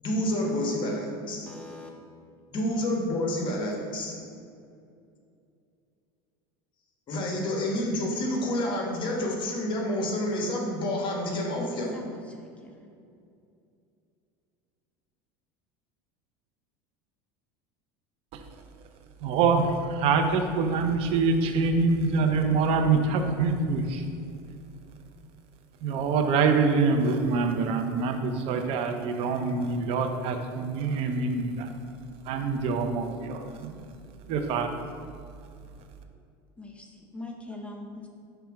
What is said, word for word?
دوزار بازی بلد نیستی. دوزار بازی بلد نیستی. وحید و امین جفتی رو کل همدیگر، جفتشون میگن محسن و میثم با همدیگه مافیا. متشکرم. آقا هر کس بلند میشه یه چینی میزنه، ما رو هم میتپونه توش. یا آقا رای بدین امروز من برم، من به سایت علیرام، میلاد، حسونی، امین میدم. من اینجا مافیا بفرد. مرسی. مایکل هم هست.